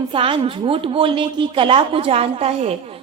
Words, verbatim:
इंसान झूठ बोलने की कला को जानता है